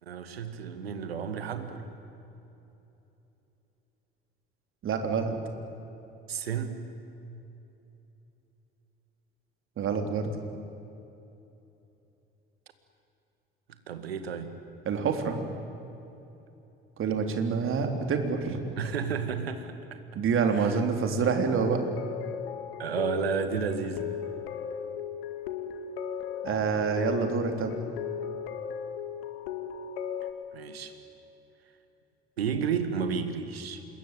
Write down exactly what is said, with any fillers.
انا لو شلت مين اللي عمري حبه؟ لا غلط. السن. غلط برضه. طب ايه طيب؟ الحفرة، كل ما تشيل منها بتكبر. دي على ما أظن فزورة حلوة بقى. اه لا دي لذيذة. آه يلا دورك طب. ماشي. بيجري وما بيجريش.